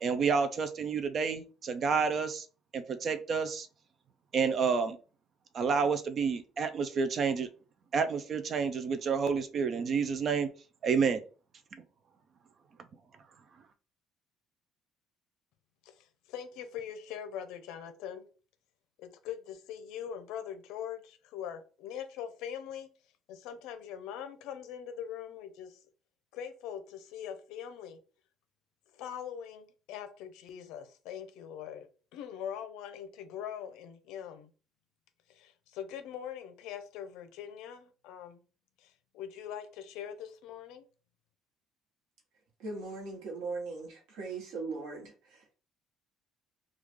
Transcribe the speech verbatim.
And we all trust in you today to guide us and protect us and um, allow us to be atmosphere changers, atmosphere changers with your Holy Spirit. In Jesus' name, amen. Thank you for your share, Brother Jonathan. It's good to see you and Brother George, who are natural family. And sometimes your mom comes into the room. We're just grateful to see a family following after Jesus. Thank you, Lord. We're all wanting to grow in Him. So good morning, Pastor Virginia. Um, would you like to share this morning? Good morning, good morning. Praise the Lord.